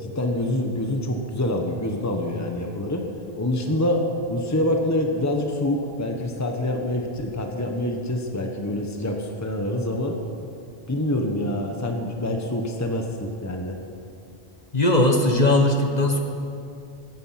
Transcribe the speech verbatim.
Cidden gözün, gözün çok güzel alıyor, gözünü alıyor yani yapıları. Onun dışında Rusya'ya baktığında evet birazcık soğuk. Belki biz tatil yapmaya gideceğiz, tatil yapmaya gideceğiz. Belki böyle sıcak su falan ararız ama bilmiyorum ya. Sen belki soğuk istemezsin yani. Yo, sıcağa alıştıktan sonra